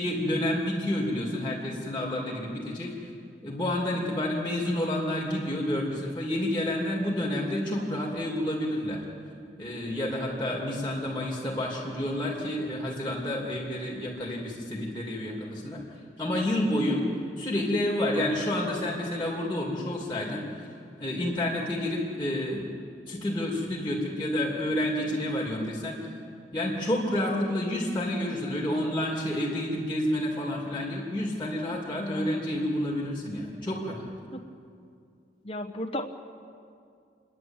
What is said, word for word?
Bir dönem bitiyor biliyorsun. Herkes sınavlarına gidip bitecek. E, bu andan itibaren mezun olanlar gidiyor dördüncü sınıfa. Yeni gelenler bu dönemde çok rahat ev bulabilirler. E, ya da hatta Nisan'da, Mayıs'ta başvuruyorlar ki e, Haziran'da evleri yakalayabilsin, istedikleri evi yakalasınlar. Ama yıl boyu sürekli ev var. Yani şu anda sen mesela burada olmuş olsaydın e, internete girip e, stüdyo, stüdyo tip ya da öğrenci için ev arıyorum desen, yani çok rahatlıkla yüz tane görürsün. Öyle online şey, evde gidip gezmene falan filan yok. yüz tane rahat rahat öğrenci evi bulabilirsin yani. Çok rahat. Ya burada